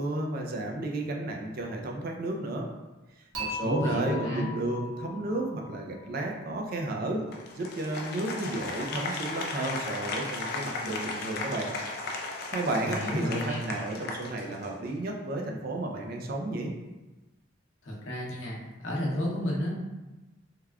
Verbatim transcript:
mưa và giảm đi cái gánh nặng cho hệ thống thoát nước nữa. Một số Cũng nơi hay còn dùng ta. đường thấm nước hoặc là gạch lát có khe hở, giúp cho nước nó dễ thấm xuống đất hơn so với những cái mặt đường bình thường các bạn. Theo bạn á, thì giải pháp nào ở trong số này là hợp lý nhất với thành phố mà bạn đang sống nhỉ? Thật ra nha, ở thành phố của mình á,